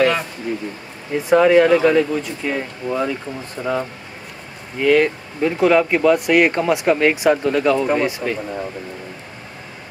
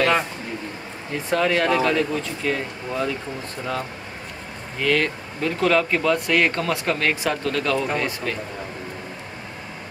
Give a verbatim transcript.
जी जी ये सारे अलग अलग हो चुके हैं। वालेकुम अस्सलाम। ये बिल्कुल आपकी बात सही है, कम से कम एक साल तो लगा होगा इस पे।